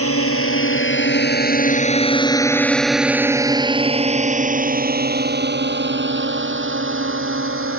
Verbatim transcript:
(no speech)